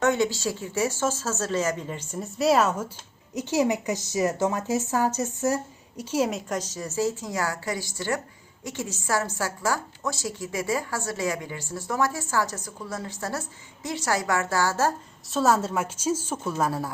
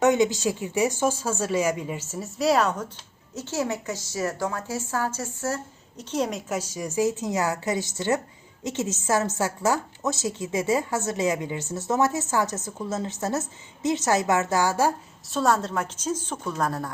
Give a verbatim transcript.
Böyle bir şekilde sos hazırlayabilirsiniz. Veyahut iki yemek kaşığı domates salçası, iki yemek kaşığı zeytinyağı karıştırıp iki diş sarımsakla o şekilde de hazırlayabilirsiniz. Domates salçası kullanırsanız bir çay bardağı da sulandırmak için su kullanın.